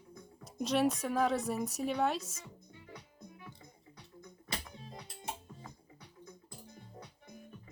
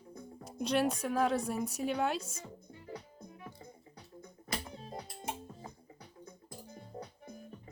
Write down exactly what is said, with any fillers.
Джинси на резинці Levi's.